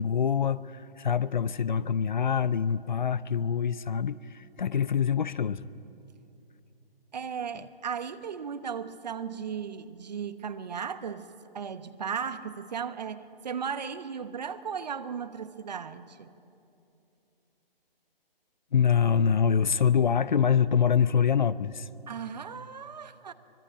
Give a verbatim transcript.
boa, sabe? Para você dar uma caminhada, ir no parque hoje, sabe? Tá aquele friozinho gostoso. É, aí tem muita opção de, de caminhadas, é, de parques, assim, é, você mora em Rio Branco ou em alguma outra cidade? Não, não, eu sou do Acre, mas eu tô morando em Florianópolis. Ah,